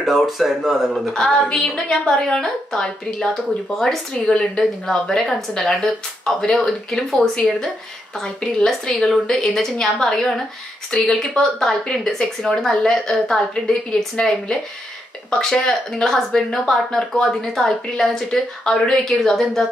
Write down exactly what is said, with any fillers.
doubts ആയിരുന്നു വീണ്ടും ഞാൻ പറയുകയാണ് താല്പര്യമില്ലാത്ത ഒരുപാട് സ്ത്രീകളുണ്ട് നിങ്ങൾ അവരെ കൺസെന്റ് അല്ലാണ്ട് അവരെ ഒരിക്കലും ഫോഴ്സ് ചെയ്യരുത് താല്പര്യമുള്ള സ്ത്രീകളുണ്ട് എന്ന് വെച്ചാൽ ഞാൻ പറയുവാണ് സ്ത്രീകൾക്ക് ഇപ്പോൾ താല്പര്യമുണ്ട് സെക്സിനോട് നല്ല താല്പര്യമുണ്ട് പീരിയഡ്സിന്റെ ടൈമിൽ പക്ഷെ നിങ്ങളെ ഹസ്ബൻഡിനോ പാർട്ട്ണർക്കോ അതിന് താല്പര്യമില്ല എന്ന് വെച്ചിട്ട് അവരോട് ചോദിക്കരുത് അതെന്താ